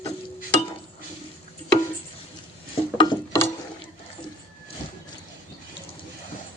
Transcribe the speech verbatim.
(no speech)